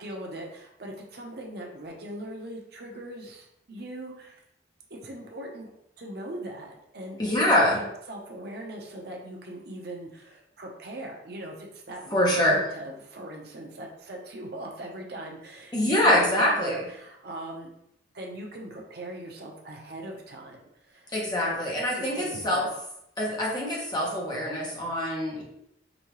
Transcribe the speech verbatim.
deal with it. But if it's something that regularly triggers you, it's important to know that and yeah, self-awareness so that you can even prepare. You know, if it's that for sure. momentum, for instance, that sets you off every time you Yeah, do something, exactly. um, then you can prepare yourself ahead of time Exactly. And I to think it's deal with it. self I I think it's self-awareness on